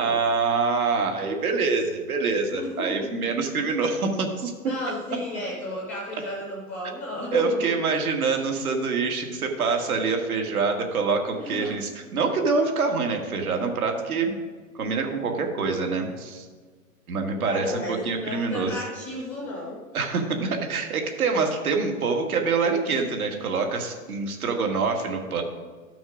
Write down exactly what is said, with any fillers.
Ah, aí beleza, beleza. Aí menos criminoso. Não, sim, é, colocar a feijoada no pão, não. Eu fiquei imaginando um sanduíche que você passa ali a feijoada, coloca um queijo em cima. Não que deva ficar ruim, né? Que feijoada é um prato que combina com qualquer coisa, né? Mas me parece um pouquinho criminoso. Nativo, não. É que tem, umas, tem um povo que é meio lariquento, né? De coloca um estrogonofe no pão.